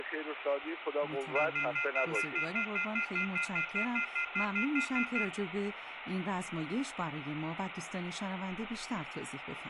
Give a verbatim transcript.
خیر و سادی، خدا قوت، خسته نباشید. بسیار قربان، خیلی متشکرم. ممنون میشم که راجع به این رزمایش برای ما و دوستان شنونده بیشتر توضیح بفرمایید.